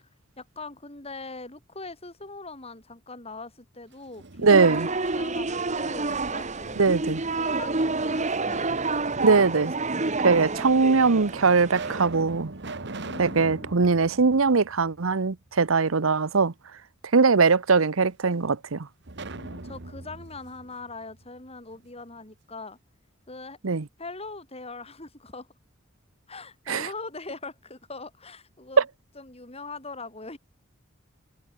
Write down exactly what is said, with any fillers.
약간 근데 루크의 스승으로만 잠깐 나왔을 때도 네. 네네. 네네. 되게 청렴 결백하고 되게 본인의 신념이 강한 제다이로 나와서 굉장히 매력적인 캐릭터인 것 같아요. 저 그 장면 하나 알아요. 젊은 오비원 하니까 그 네. 헬로우 데어 하는 거 헬로우 데어 그거 그거 좀 유명하더라고요.